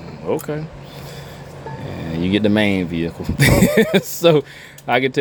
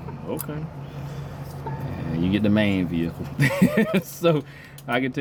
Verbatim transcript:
Okay. And you get the main vehicle. So I can tell